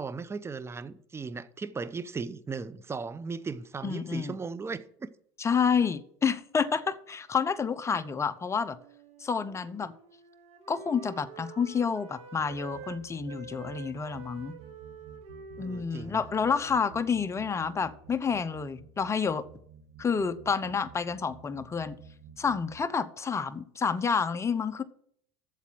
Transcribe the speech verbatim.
อ๋อไม่ค่อยเจอร้านจีนน่ะที่เปิด ยี่สิบสี่ หนึ่ง สอง มีติ่มซอืำ ยี่สิบสี่ ม ชั่วโมงด้วย ๆ ใช่ เขาน่าจะลูกค้าเยอะอะ เพราะว่าแบบโซนนั้นแบบ ก็คงจะแบบนักท่องเที่ยวแบบมาเยอะ คนจีนอยู่เยอะ อะไรงี้ด้วยแหละมั้ง เออ อืม จริง แล้ว แล้วราคาก็ดีด้วยนะ แบบไม่แพงเลย เราให้เยอะ คือตอนนั้นน่ะไปกัน สอง คนกับเพื่อน สั่งแค่แบบ สาม สาม อย่างนี้เองมั้ง คือ